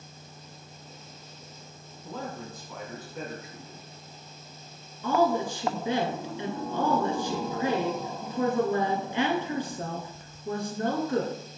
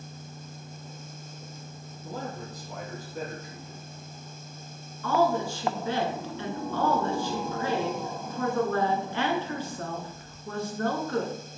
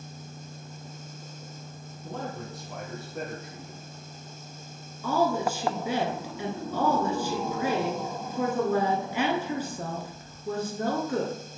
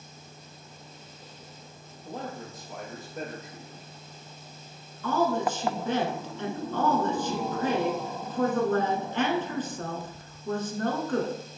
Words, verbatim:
The labyrinth spider's better treated. All that she begged and all that she prayed for the lad and herself was no good.